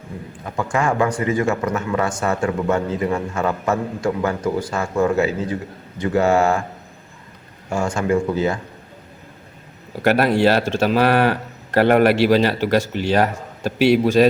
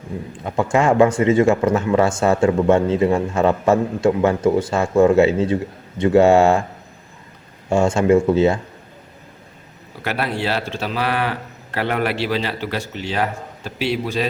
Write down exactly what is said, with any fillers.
Apakah Abang sendiri juga pernah merasa terbebani dengan harapan untuk membantu usaha keluarga ini juga, juga uh, sambil kuliah? Kadang iya, terutama kalau lagi banyak tugas kuliah. Tapi ibu saya